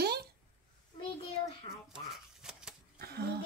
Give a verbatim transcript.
We do have that. We